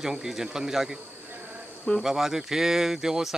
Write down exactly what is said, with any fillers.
जाऊँगी जनपद में जाके, उसके बाद फिर देवो